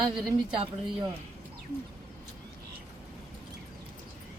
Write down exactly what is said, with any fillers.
விரும்பி சாப்பிடுறியோ?